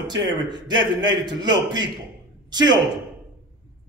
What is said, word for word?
cemetery designated to little people, children.